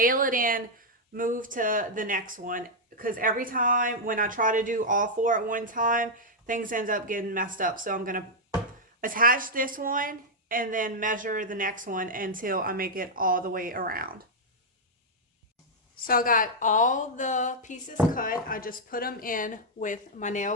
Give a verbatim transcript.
mail it in, move to the next one. Because every time when I try to do all four at one time, things end up getting messed up. So I'm going to attach this one and then measure the next one until I make it all the way around. So I got all the pieces cut. I just put them in with my nail